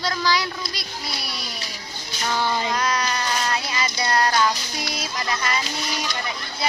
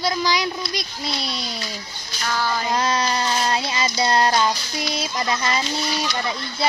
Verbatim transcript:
Bermain Rubik nih. Oh, nah, ini ada Rafif, ada Hanif, ada Ija.